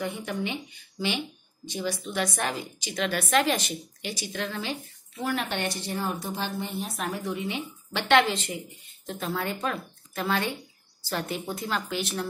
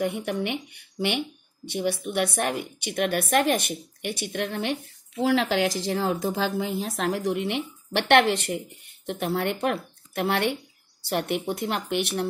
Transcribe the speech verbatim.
તો અહીં તમને મેં જે વસ્તુ દર્શાવી ચિત્ર દર્શાવ્યા છે એ ચિત્રને મેં પૂર્ણ કર્યા છે, જેનો અડધો ભાગ મેં અહીંયા સામે દોરીને બતાવ્યો છે. તો તમારે પણ તમારે સ્વાધ્યાય પોથીમાં પેજ નંબર